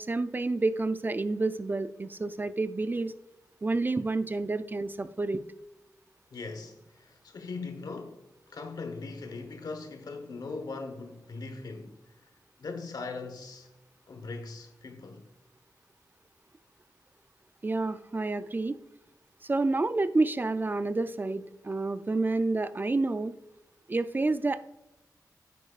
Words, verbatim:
Some pain becomes uh, invisible if society believes only one gender can suffer it. Yes. So he did not complain legally because he felt no one would believe him. That silence breaks people. Yeah, I agree. So now let me share the another side. Uh, women that I know, you face the